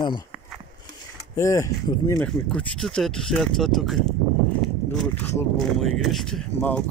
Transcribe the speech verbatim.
Ама. Е, отминахме кучетата, ето сега това тук е другото футболно игрище, малко.